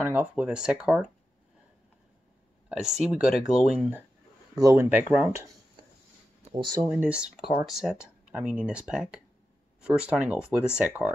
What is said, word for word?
starting off with a set card. I see we got a glowing, glowing background also in this card set. I mean in this pack. First starting off with a set card.